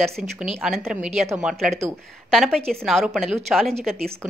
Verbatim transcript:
దర్శించుకుని అనంతరం మీడియాతో మాట్లాడుతూ తనపై చేసిన ఆరోపణలు ఛాలెంజ్గా తీసుకుని